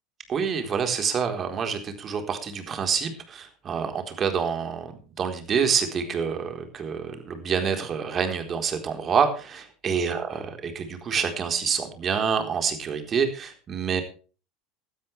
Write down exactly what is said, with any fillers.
Oui, voilà, c'est ça. Moi, j'étais toujours parti du principe, heu, en tout cas dans dans l'idée, c'était que que le bien-être règne dans cet endroit et heu et que du coup chacun s'y sente bien, en sécurité. Mais